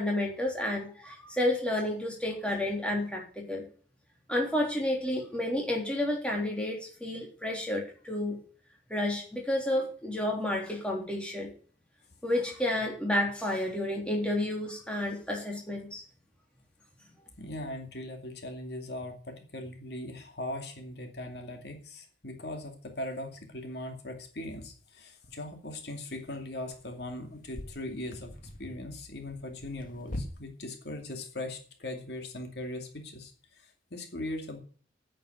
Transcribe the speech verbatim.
fundamentals and self learning to stay current and practical. Unfortunately, many entry level candidates feel pressured to rush because of job market competition, which can backfire during interviews and assessments. Yeah, entry level challenges are particularly harsh in data analytics because of the paradoxical demand for experience. Job postings frequently ask for one to three years of experience, even for junior roles, which discourages fresh graduates and career switches. This creates a